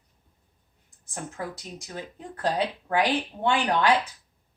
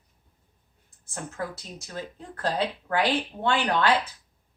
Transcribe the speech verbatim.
some protein to it, you could, right? Why not?